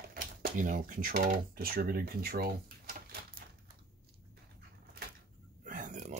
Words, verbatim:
you know, control, distributed control. And then let